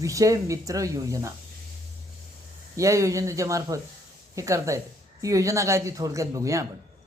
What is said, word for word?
विषय मित्र योजना या योजनेच्या मार्फत हे करता येतं. ती योजना काय ती थोडक्यात बघूया आपण.